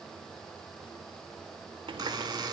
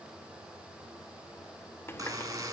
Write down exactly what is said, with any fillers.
(no speech)